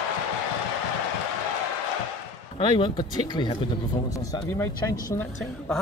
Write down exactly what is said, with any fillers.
I know you weren't particularly happy with the performance on Saturday. Have you made changes on that team?